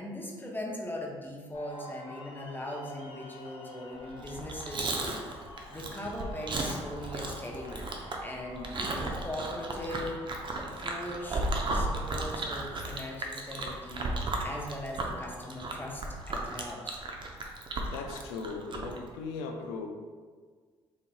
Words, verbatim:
And this prevents a lot of defaults and even allows individuals or even businesses to recover very slowly and steadily. And being cooperative, approach supports both financial stability as well as the customer trust at large. That's true. Let me approve.